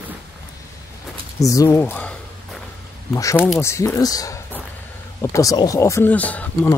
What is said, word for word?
So, mal schauen, was hier ist. Ob das auch offen ist. Mal